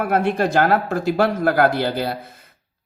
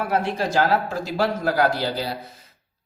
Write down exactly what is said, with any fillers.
गांधी का जाना प्रतिबंध लगा दिया गया।